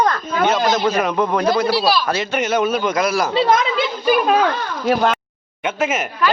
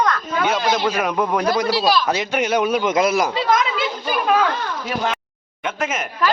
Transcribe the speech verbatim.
அப்பதான் பூசுறாங்க. போ இந்த பக்கம் இந்த பக்கம் அதை எடுத்துருங்க, எல்லாம் உள்ள போ கலர்லாம் கத்துங்க.